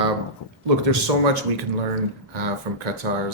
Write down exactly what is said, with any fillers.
Um, look, there's so much we can learn uh, from Qatar's